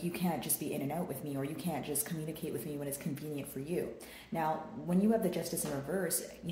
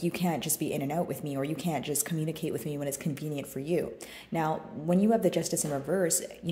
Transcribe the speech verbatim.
you can't just be in and out with me, or you can't just communicate with me when it's convenient for you. Now, when you have the justice in reverse, you